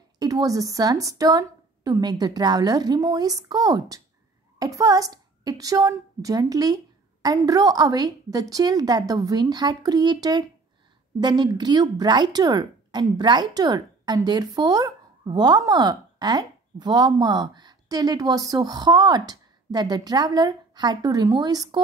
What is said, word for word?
it was the sun's turn to make the traveler remove his coat. At first, it shone gently and drove away the chill that the wind had created. Then it grew brighter and brighter and therefore warmer and warmer till it was so hot that the traveler had to remove his coat.